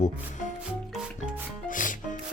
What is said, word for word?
bu.